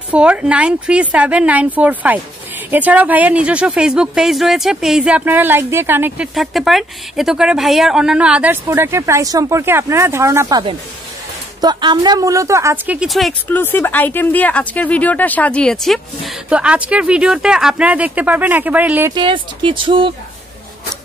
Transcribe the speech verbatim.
Four nine three seven nine four five. এছাড়াও ভাইয়ার নিজস্ব ফেসবুক পেজ রয়েছে, পেজে আপনারা লাইক দিয়ে কানেক্টেড থাকতে পারেন, এতে করে ভাইয়ার অন্যান্য আদার্স প্রোডাক্টের প্রাইস সম্পর্কে আপনারা ধারণা পাবেন। তো আমরা মূলত আজকে কিছু এক্সক্লুসিভ আইটেম দিয়ে আজকের ভিডিওটা সাজিয়েছি। তো আজকের ভিডিওতে আপনারা দেখতে পারবেন একেবারে লেটেস্ট কিছু